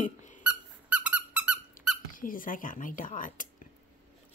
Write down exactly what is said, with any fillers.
Jeez, I got my dot.